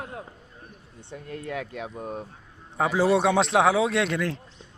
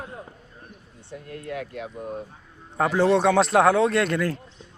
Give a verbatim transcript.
यही है कि अब आप लोगों का मसला हल हो गया कि नहीं?